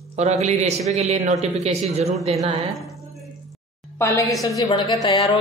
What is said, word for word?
और अगली रेसिपी के लिए नोटिफिकेशन जरूर देना है। पालक की सब्जी बनकर तैयार हो